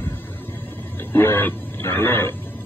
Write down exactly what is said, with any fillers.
我来了。